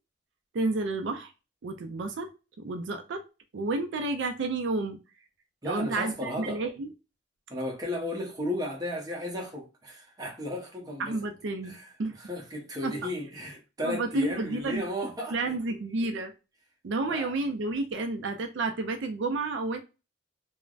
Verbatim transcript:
تنزل البحر وتتبسط وتزقطط، وانت راجع تاني يوم لو لا انا انت مش عايز هسهر هذا. تعمل انا بتكلم اقول لك خروج عاديه، عايز عايز اخرج عايز اخرج انبسط. عبطتني. تقولي لي ثلاث عبطتني ايام ليه يا بديلك ماما؟ بلانز كبيرة. ده هما لا يومين، ده ويك اند، هتطلع تبات الجمعة وانت